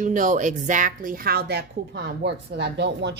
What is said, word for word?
you know exactly how that coupon works, because I don't want